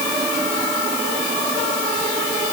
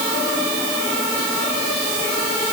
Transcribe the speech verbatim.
(no speech)